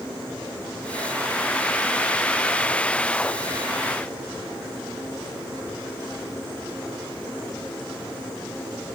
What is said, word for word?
(no speech)